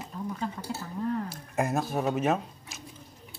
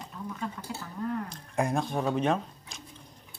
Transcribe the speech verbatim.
Oh, makan pakai tangan. Enak suara bujang.